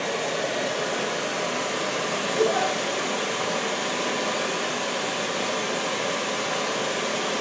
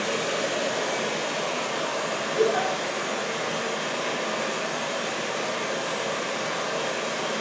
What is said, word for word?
(no speech)